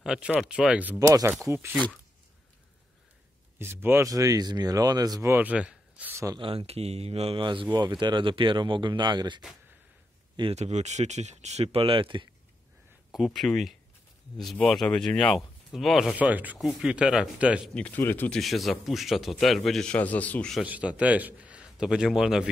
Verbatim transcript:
A czort, człowiek zboża kupił. I zboże, i zmielone zboże. Solanki i ma z głowy. Teraz dopiero mogłem nagrać. Ile to było? Trzy, czy, trzy palety. Kupił i zboża będzie miał. Zboża człowiek kupił, teraz też niektóre tutaj się zapuszcza, to też będzie trzeba zasuszać, to też. To będzie można